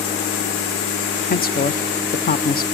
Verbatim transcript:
Henceforth, the partners